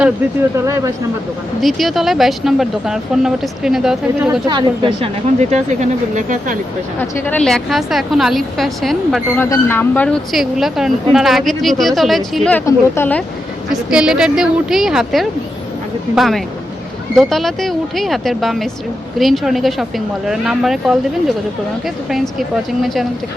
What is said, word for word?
দ্বিতীয় তলায় বাইশ নম্বর দোকান দ্বিতীয় তলায় বাইশ নম্বর দোকান আর ফোন নাম্বারটা স্ক্রিনে দেওয়া থাকবে, যোগাযোগ করবেন। এখন যেটা আছে এখানে লেখা আছে আলিফ ফ্যাশন। আচ্ছা, এখানে লেখা আছে এখন আলিফ ফ্যাশন, বাট ওনাদের নাম্বার হচ্ছে এগুলা, কারণ ওনারা আগে তৃতীয় তলায় ছিল, এখন দোতলায়। স্কেলেটর দিয়ে উঠেই হাতের বামে, দোতলাতে উঠেই হাতের বামে গ্রিন স্বর্ণিকা শপিং মলের নাম্বারে কল দেবেন, যোগাযোগ করবেন। ওকে, তো friends, keep watching my channel.